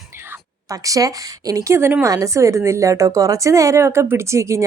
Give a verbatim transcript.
പക്ഷേ എനിക്കതിന് മനസ്സ് വരുന്നില്ല കേട്ടോ. കുറച്ച് നേരമൊക്കെ പിടിച്ച് നിൽക്കും